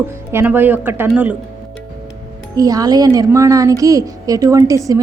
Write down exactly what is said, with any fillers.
ఎనభై ఒక్క టన్నులు. ఈ ఆలయ నిర్మాణానికి ఎటువంటి సిమెంట్